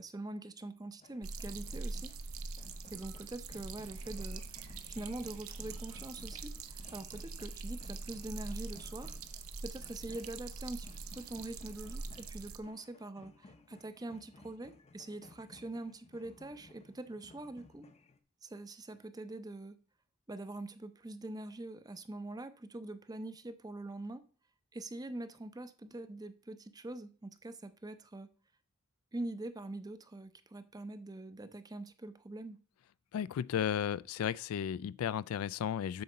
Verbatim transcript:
seulement une question de quantité, mais de qualité aussi. Et donc peut-être que ouais, le fait de finalement de retrouver confiance aussi. Alors peut-être que tu dis que tu as plus d'énergie le soir, peut-être essayer d'adapter un petit peu ton rythme de vie et puis de commencer par euh, attaquer un petit projet, essayer de fractionner un petit peu les tâches et peut-être le soir du coup, ça- si ça peut t'aider de bah, d'avoir un petit peu plus d'énergie euh, à ce moment-là, plutôt que de planifier pour le lendemain, essayer de mettre en place peut-être des petites choses. En tout cas, ça peut être euh, une idée parmi d'autres euh, qui pourrait te permettre de- d'attaquer un petit peu le problème. Bah, écoute, heu, c'est vrai que c'est hyper intéressant et je vais